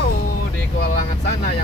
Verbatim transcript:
Oh, di Kualangan sana yang